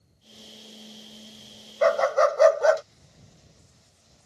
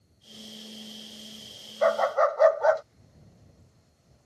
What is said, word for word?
(no speech)